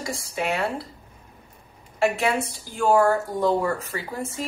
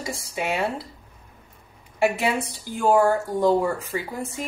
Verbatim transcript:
take a stand against your lower frequency.